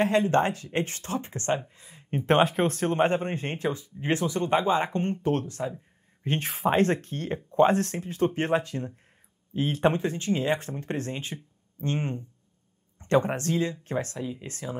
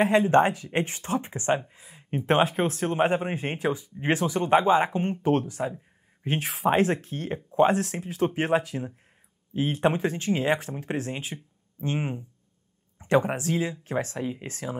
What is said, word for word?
a realidade é distópica, sabe? Então acho que é o selo mais abrangente, é o, devia ser um selo da Guará como um todo, sabe? O que a gente faz aqui é quase sempre distopia latina. E está muito presente em Ecos, está muito presente em Teocrasilha, que vai sair esse ano